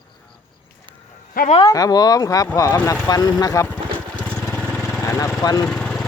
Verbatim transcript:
ครับผมครับผมครับพ่อกับนักฟันนะครับนักฟัน